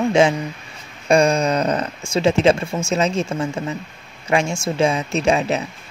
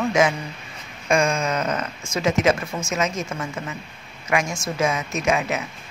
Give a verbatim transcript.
dan uh, sudah tidak berfungsi lagi teman-teman. Kerannya sudah tidak ada.